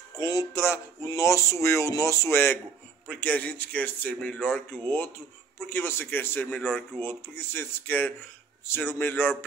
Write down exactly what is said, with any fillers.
contra o nosso eu, o nosso ego, porque a gente quer ser melhor que o outro. Por que você quer ser melhor que o outro? Porque você quer ser o melhor